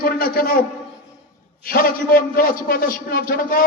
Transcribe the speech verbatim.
করি না কেন, সারা জীবন রাজপথে জনতা